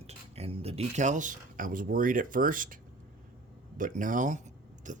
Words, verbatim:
And the decals, I was worried at first, but now the